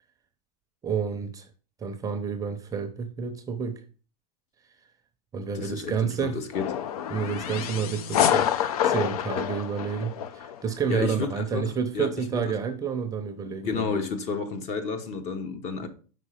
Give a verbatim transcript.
Und dann fahren wir über 'n Feldberg wieder zurück. Und wenn wir Das das ist echt Ganze entspannt, das geht. wenn wir das Ganze mal Richtung zehn Tage überlegen, das können wir Ja, ja ich dann noch würde einteilen. einfach Ich würde ja, vierzehn ich würde Tage einplanen und dann überlegen, Genau, wie ich würde zwei Wochen Zeit lassen und dann dann